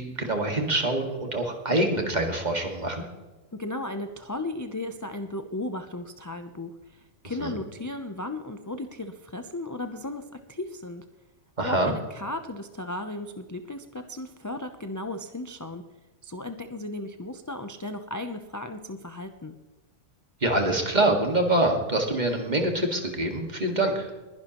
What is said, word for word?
genauer hinschauen und auch eigene kleine Forschung machen. Genau, eine tolle Idee ist da ein Beobachtungstagebuch. Kinder Mhm. notieren, wann und wo die Tiere fressen oder besonders aktiv sind. Aber auch eine Aha. Karte des Terrariums mit Lieblingsplätzen fördert genaues Hinschauen. So entdecken sie nämlich Muster und stellen auch eigene Fragen zum Verhalten. Ja, alles klar, wunderbar. Da hast du mir eine Menge Tipps gegeben. Vielen Dank.